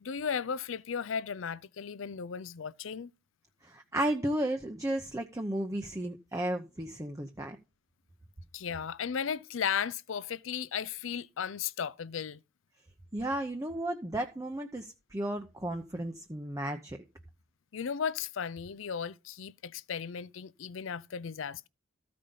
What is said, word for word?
Do you ever flip your hair dramatically when no one's watching? I do it just like a movie scene every single time. Yeah, and when it lands perfectly, I feel unstoppable. Yeah, you know what? That moment is pure confidence magic. You know what's funny? We all keep experimenting even after disaster.